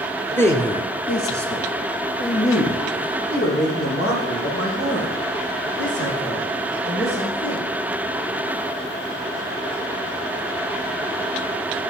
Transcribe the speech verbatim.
Baby, this is the new. You are making a mockery of my horn. This I know, and this I think.